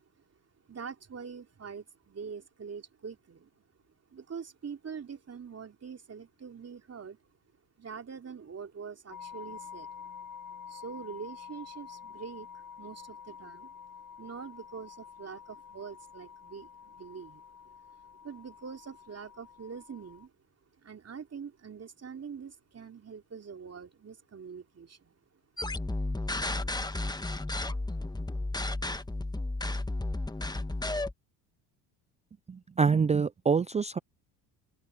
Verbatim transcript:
That's why fights they escalate quickly. Because people defend what they selectively heard rather than what was actually said. So relationships break most of the time, not because of lack of words like we believe, but because of lack of listening. And I think understanding this can help us avoid miscommunication. And uh, also